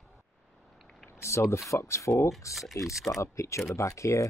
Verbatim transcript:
So the Fox Forks, it's got a picture at the back here.